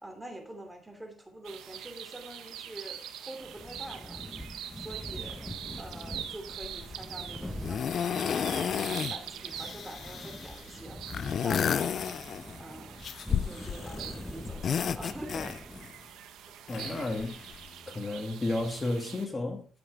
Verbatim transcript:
啊，那也不能完全说是徒步的路线，就是相当于是坡度不太大的，所以呃就可以穿上那个板去滑雪板要更窄一些，啊，就就往这里走。哦，那可能比较适合新手。